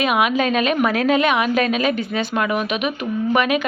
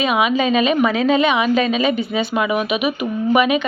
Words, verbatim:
ಆನ್ಲೈನಲ್ಲೇ ಮನೆಯಲ್ಲೇ ಆನ್ಲೈನಲ್ಲೇ ಬಿಸ್ನೆಸ್ ಮಾಡುವಂಥದ್ದು ತುಂಬಾ